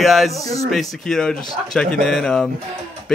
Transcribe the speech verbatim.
Hey guys, Space Taquito just checking in. Um,